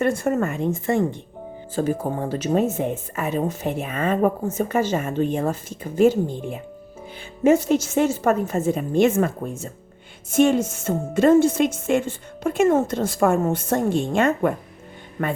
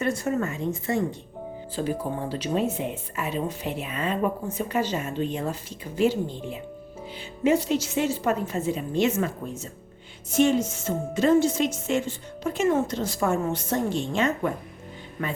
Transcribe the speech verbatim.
transformar em sangue. Sob o comando de Moisés, Arão fere a água com seu cajado e ela fica vermelha. Meus feiticeiros podem fazer a mesma coisa. Se eles são grandes feiticeiros, por que não transformam o sangue em água? Mas